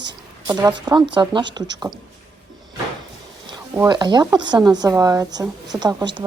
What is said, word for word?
По двадцять крон це одна штучка. Ой, а як оце називається? Це також